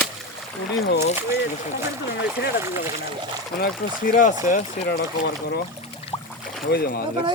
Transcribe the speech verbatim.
পুরি হোক কোনো একটু সিরা আছে, সিরাটা কভার করো। ওই যে মাছ